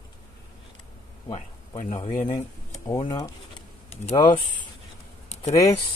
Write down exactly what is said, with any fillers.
Bueno, pues nos vienen uno, dos, tres.